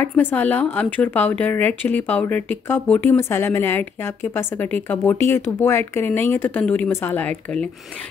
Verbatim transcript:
चाट मसाला, अमचूर powder, red chilli powder, tikka बोटी मसाला मैंने add किया। आपके पास अगर टिक्का बोटी है तो वो ऐड करें, नहीं है तो तंदूरी मसाला ऐड कर लें।